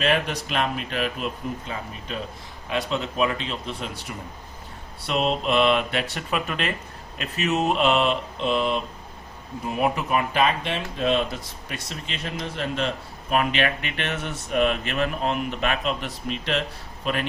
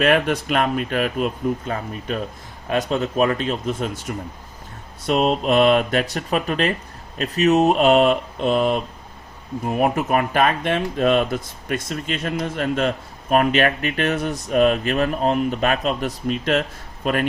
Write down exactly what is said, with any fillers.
compare this clamp meter to a fluke clamp meter as per the quality of this instrument. So uh, that's it for today. If you uh, uh, want to contact them, uh, the specification is and the contact details is uh, given on the back of this meter for any